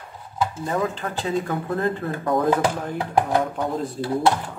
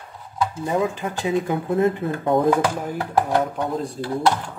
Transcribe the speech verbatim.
Never touch any component when power is applied or power is removed.